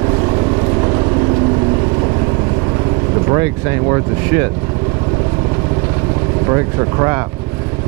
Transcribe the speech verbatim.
The brakes ain't worth a shit. Brakes are crap.